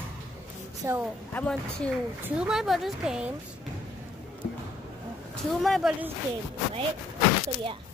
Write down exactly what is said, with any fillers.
So I went to two of my brother's games. Two of my brother's games, right? So yeah.